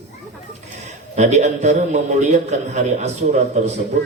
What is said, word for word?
Nah, di antara memuliakan hari Asyura tersebut